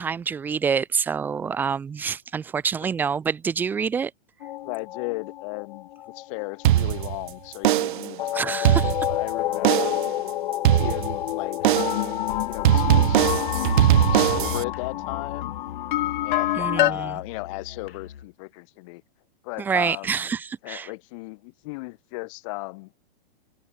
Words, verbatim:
time to read it, so um, unfortunately, no. But did you read it? I did, and it's fair. It's really long, so you need to but I remember being like, you know, sober at that time, and mm. uh, you know, as sober as Keith Richards can be. But right, um, like he he was just um,